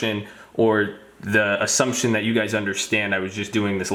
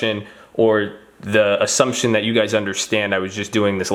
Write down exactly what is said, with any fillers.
or the assumption that you guys understand I was just doing this